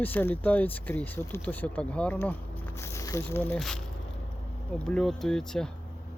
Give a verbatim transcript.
Літають скрізь. Отут ось отак гарно. Ось вони обльотуються.